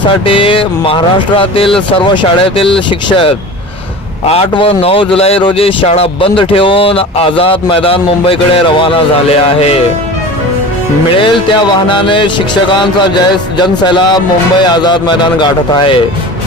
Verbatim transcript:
साठी महाराष्ट्रातील सर्व शाळेतील शिक्षक आठ व नऊ जुलै रोजी शाळा बंद ठेवून आझाद मैदान मुंबईकडे रवाना झाले आहे। मिळेल त्या वाहनाने शिक्षकांचा जय जनसैलाब मुंबई आझाद मैदान गाठत आहे।